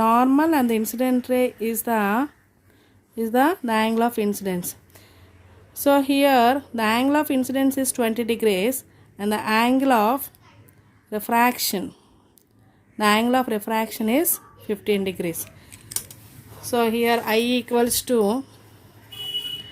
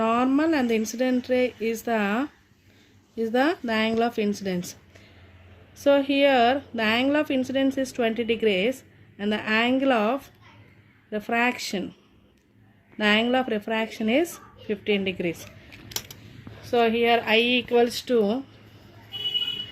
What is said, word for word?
Normal and the incident ray is the is the, the angle of incidence. So here the angle of incidence is twenty degrees and the angle of refraction, the angle of refraction is fifteen degrees. So here I equals to